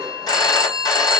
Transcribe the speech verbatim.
(no speech)